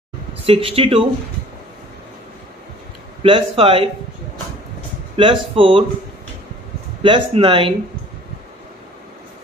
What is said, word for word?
sixty-two plus five plus four plus nine